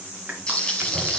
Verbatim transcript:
(no speech)